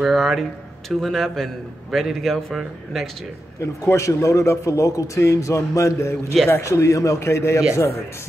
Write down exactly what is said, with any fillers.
We're already tooling up and ready to go for next year. And of course, you're loaded up for local teams on Monday, which yes. is actually M L K Day yes. observed.